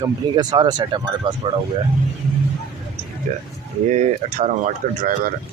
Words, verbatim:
Company का सारा set हमारे पास पड़ा हुआ है। ठीक है, ये अठारह वाट का ड्राइवर है।